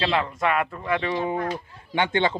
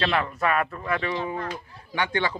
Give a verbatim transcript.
kenal satu. Aduh, nantilah